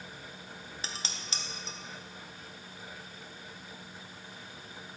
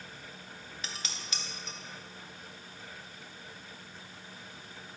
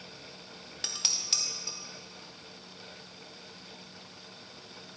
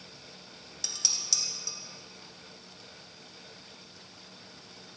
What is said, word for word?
(no speech)